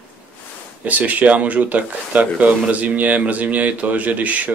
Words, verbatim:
Jestli ještě já můžu, tak, tak mrzí mě, mrzí mě i to, že když